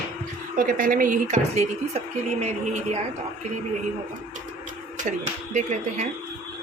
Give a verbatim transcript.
Okay, पहले मैं यही कार्ड्स ले रही थी, सबके लिए मैं यही लिया है, तो आपके लिए भी यही होगा। चलिए देख लेते हैं।